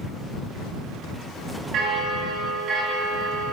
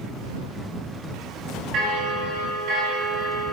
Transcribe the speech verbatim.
(no speech)